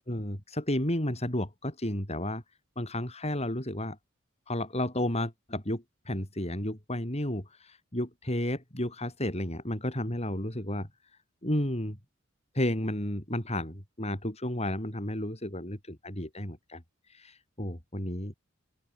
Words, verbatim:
เออ สตรีมมิงมันสะดวกก็จริง แต่ว่าบางครั้งแค่เรารู้สึกว่า พอเรา เราโตมากับยุคแผ่นเสียง ยุคไวนิล ยุคเทป ยุคคาสเซต อะไรเงี้ย มันก็ทำให้เรารู้สึกว่า อืม เพลงมัน มันผ่านมาทุกช่วงวัย แล้วมันทำให้รู้สึกแบบนึกถึงอดีตได้เหมือนกัน โอ้ วันนี้